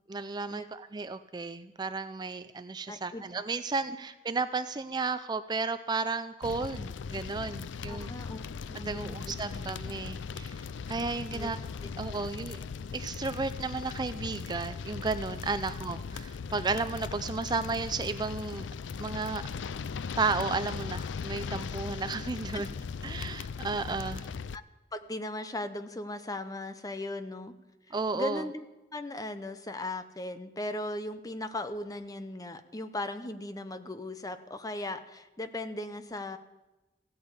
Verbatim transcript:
Nalalaman ko, ay okey, parang may ano siya Ay sa'kin iba. o minsan pinapansin niya ako pero parang cold, gano'n. Yung Ah, 'pag okey. nag-uusap kami. Kaya yung gina oo, yung extrovert naman na kaibigan, yung gano'n anak ko. 'Pag alam mo na 'pag sumasama yun sa ibang mga tao, alam mo na may tampuhan na kami dun. Oo. At 'pag 'di na masyadong sumasama sa'yo 'no? Gano'n Oo. din naman ano sa akin, pero yung pinakauna niyan nga yung parang hindi na mag-uusap o kaya depende nga sa